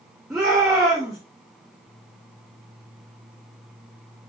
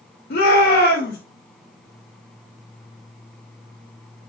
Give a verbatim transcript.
Lose!